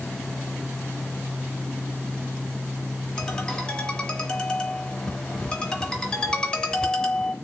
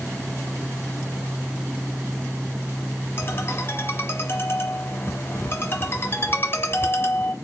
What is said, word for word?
(no speech)